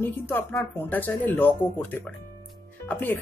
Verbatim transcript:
আপনি কিন্তু আপনার ফোনটা চাইলে লকও করতে পারেন। আপনি